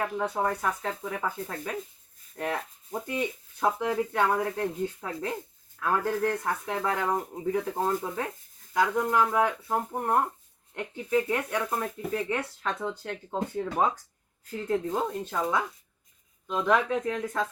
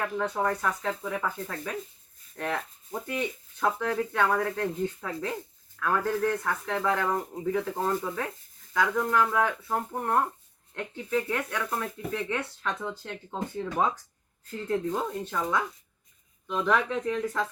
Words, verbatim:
আপনারা সবাই সাবস্ক্রাইব করে পাশে থাকবেন। প্রতি সপ্তাহের ভিতরে আমাদের একটা গিফট থাকবে। আমাদের যে সাবস্ক্রাইবার এবং ভিডিওতে কমেন্ট করবে তার জন্য আমরা সম্পূর্ণ একটি প্যাকেজ, এরকম একটি প্যাকেজ সাথে হচ্ছে একটি কক্সির বক্স ফ্রিতে দিব ইনশাআল্লাহ। তো দয়া করে চ্যানেলটি